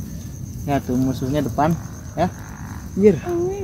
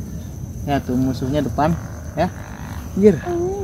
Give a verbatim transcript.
Ya tuh musuhnya depan ya. Anjir.